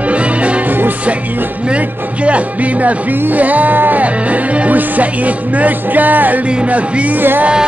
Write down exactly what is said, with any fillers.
وسقيت مكة لينا فيها، وسقيت مكة لينا فيها.